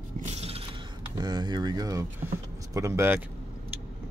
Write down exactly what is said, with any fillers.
Yeah, here we go. Let's put them back.